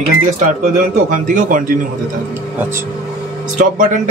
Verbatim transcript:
এখান থেকে স্টার্ট করে দেবেন তো ওখান থেকেও কন্টিনিউ হতে থাকবে। আচ্ছা, স্টপ বাটনটা